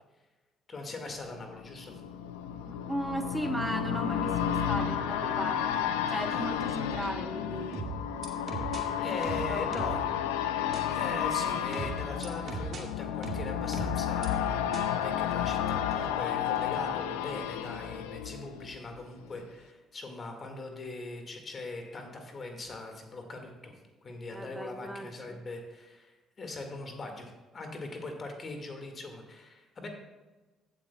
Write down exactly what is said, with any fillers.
Tu non sei mai stata a Napoli, giusto? Mm, sì, ma non ho mai visto lo stadio da quelle parti. Cioè, è molto centrale, quindi... Eh, no. Eh, sì, nella zona di Fredotto è un quartiere abbastanza vecchio della città, comunque collegato bene dai mezzi pubblici, ma comunque, insomma, quando de- c'è c'è tanta affluenza si blocca tutto, quindi Eh andare con beh, la macchina immagino. sarebbe, eh, sarebbe uno sbaglio, anche perché poi il parcheggio lì, insomma... Vabbè,